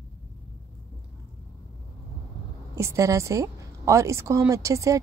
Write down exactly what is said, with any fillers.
इस तरह से, और इसको हम अच्छे से